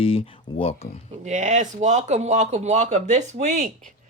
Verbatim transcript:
welcome. Yes, welcome, welcome, welcome. This week,